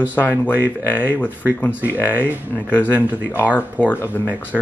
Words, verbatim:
Sine wave A with frequency A, and it goes into the R port of the mixer.